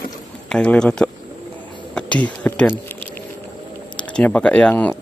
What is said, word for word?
kayak rada gede gedean. Jadinya pakai yang